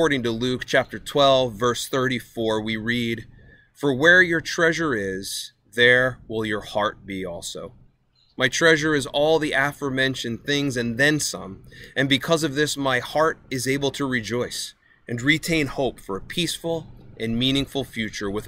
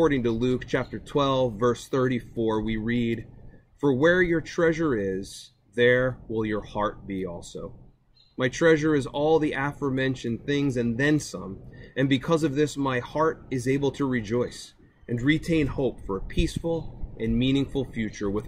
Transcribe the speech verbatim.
According to Luke chapter twelve, verse thirty-four, we read, "For where your treasure is, there will your heart be also." My treasure is all the aforementioned things and then some, and because of this my heart is able to rejoice and retain hope for a peaceful and meaningful future with